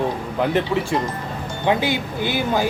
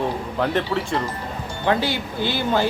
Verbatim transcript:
బండి ఎప్పుడు ఇచ్చారు? బండి ఈ